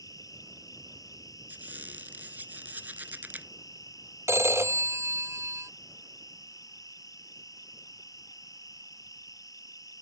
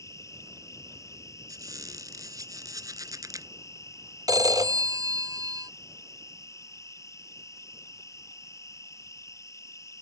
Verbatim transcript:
(no speech)